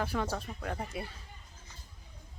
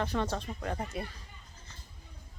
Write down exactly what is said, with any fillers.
সবসময় চশমা পরে থাকে।